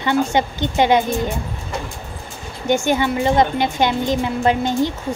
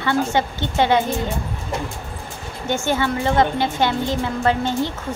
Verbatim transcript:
हम सबकी तरह ही है, जैसे हम लोग अपने फैमिली मेम्बर में ही खुश